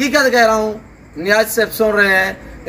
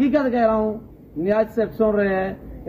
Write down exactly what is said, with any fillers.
हकीकत कह रहा हूँ, नियाज से सुन रहे हैं,